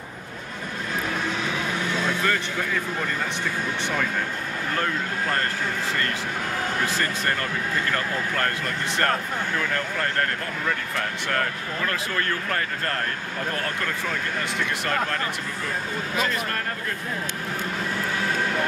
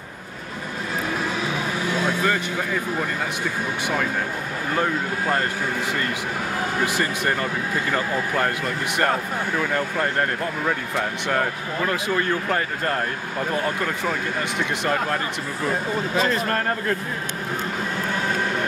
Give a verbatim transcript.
I've virtually got everyone in that sticker book signed now. A load of the players during the season. Because since then I've been picking up odd players like yourself who are now playing there. But I'm a Reading fan, so when I saw you were playing today, I thought I've got to try and get that sticker signed right into my book. Cheers, man. Have a good